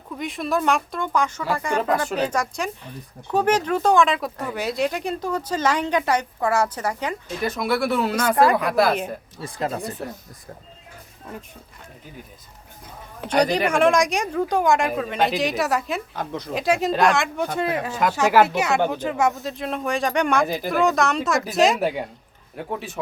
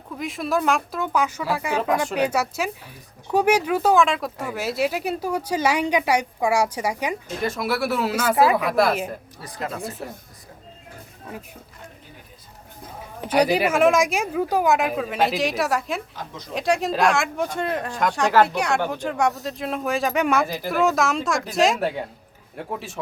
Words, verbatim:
খুবই সুন্দর, মাত্র পাঁচশো টাকায় আপনারা পেয়ে যাচ্ছেন। খুবই দ্রুত অর্ডার করতে হবে। যেটা কিন্তু হচ্ছে লেহেঙ্গা টাইপ করা আছে, দেখেন এটার সঙ্গে কিন্তু ওড়না আছে, হাতা আছে, স্কার্ট আছে, অনেক সুন্দর। যদি ভালো লাগে দ্রুত অর্ডার করবেন। এই যে এটা দেখেন, এটা কিন্তু আট বছরের সাত থেকে আট বছর বাবুদের জন্য হয়ে যাবে। মাত্র দাম থাকছে